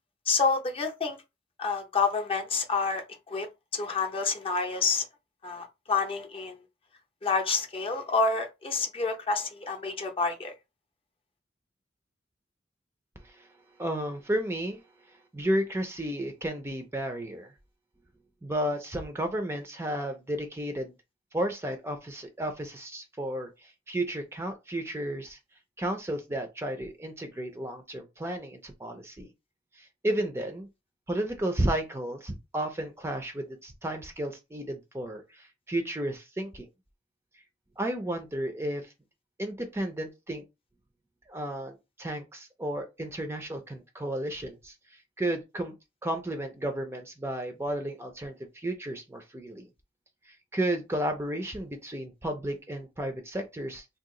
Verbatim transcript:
So, do you think uh, governments are equipped to handle scenarios uh, planning in large scale, or is bureaucracy a major barrier? Um, for me, bureaucracy can be barrier, but some governments have dedicated foresight office, offices for future count, futures councils that try to integrate long-term planning into policy. Even then, political cycles often clash with its timescales needed for futurist thinking. I wonder if independent think uh, tanks or international con- coalitions could com- complement governments by modeling alternative futures more freely. Could collaboration between public and private sectors